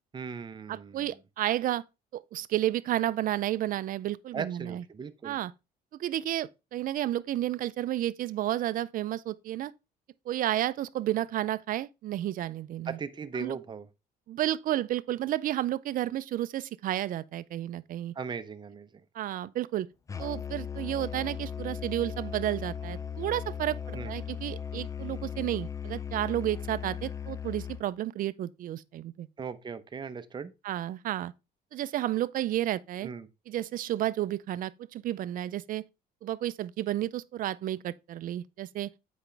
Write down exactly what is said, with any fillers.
अब कोई हुँ। आएगा तो उसके लिए भी खाना बनाना ही बनाना है, बिल्कुल बनाना है। एब्सोल्युटली, बिल्कुल। हाँ, क्योंकि देखिए कहीं न कहीं हम लोग के इंडियन कल्चर में ये चीज़ बहुत ज़्यादा फ़ेमस होती है ना, कि कोई आया तो उसको बिना खाना खाए नहीं जाने देना है। अतिथि हम देवो लोग भव। बिल्कुल, बिल्कुल मतलब ये हम लोग के घर में शुरू से सिखाया जाता है कहीं न कहीं। Amazing, amazing. हाँ, बिल्कुल। तो फिर तो ये होता है ना कि पूरा शेड्यूल सब बदल जाता है। थोड़ा-सा फ़र्क पड़ता है हुँ। क्योंकि एक दो लोगों से नहीं, अगर चार लोग एक साथ आते हैं तो थोड़ी-सी प्रॉब्लम क्रिएट होती है उस टाइम पे। Okay, okay, understood. हाँ, हाँ। तो जैसे हम लोग का ये रहता है हुँ। कि जैसे सुबह जो भी खाना कुछ भी बनना है, जैसे सुबह कोई सब्ज़ी बननी तो उसको रात में ही कट कर ली। जैसे